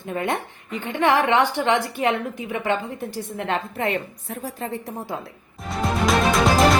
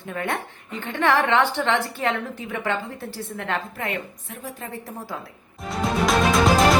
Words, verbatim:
వేళ ఈ ఘటన రాష్ట్ర రాజకీయాలను తీవ్ర ప్రభావితం చేసిందనే అభిప్రాయం సర్వత్రా వ్యక్తమవుతోంది.